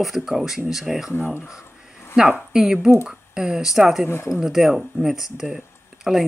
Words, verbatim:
of de cosinusregel nodig. Nou, in je boek uh, staat dit nog onderdeel met de, alleen